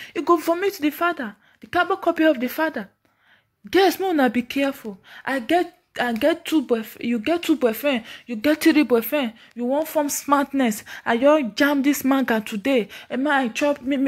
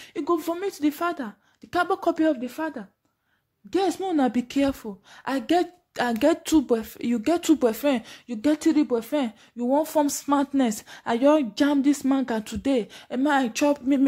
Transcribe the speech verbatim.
You go vomit the father, the carbon copy of the father. Guess more now be careful. I get I get two boyfriend, you get two boyfriend, you get three boyfriend, you want form smartness. I just jam this manga today. And I chop me